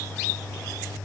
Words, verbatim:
(no speech)